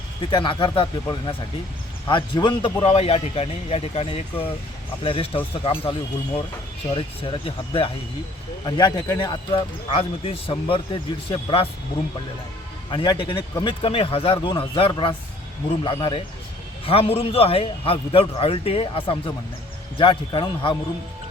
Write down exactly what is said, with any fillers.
ते त्या नाकारतात पेपर देण्यासाठी. हा जिवंत पुरावा या ठिकाणी या ठिकाणी एक आपल्या रेस्ट हाऊसचं काम चालू आहे. गुलमोहर शहराची शहराची हद्द आहे ही, आणि या ठिकाणी आता आज मिती शंभर ते दीडशे ब्रास मुरुम पडलेला आहे, आणि या ठिकाणी कमीत कमी हजार दोन हजार ब्रास मुरुम लागणार आहे. हा मुरुम जो आहे हा विदाऊट रॉयल्टी आहे असं आमचं म्हणणं आहे. ज्या ठिकाणून हा मुरुम